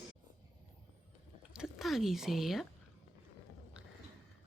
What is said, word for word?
탁탁이세요?